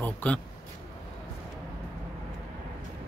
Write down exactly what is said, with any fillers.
попка.